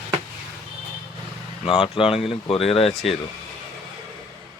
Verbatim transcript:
നാട്ടിലാണെങ്കിലും courier അയച്ചു തരും.